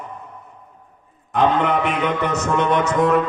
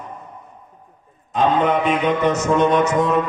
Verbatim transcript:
আমরা বিগত ষোলো বছর